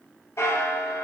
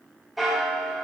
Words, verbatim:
(no speech)